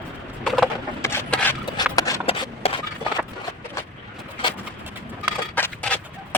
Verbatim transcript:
(no speech)